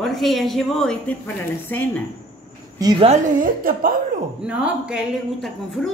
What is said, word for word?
Jorge ya llevó, este es para la cena. Y dale este a Pablo. No, porque a él le gusta con fruta.